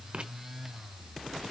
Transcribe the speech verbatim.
(no speech)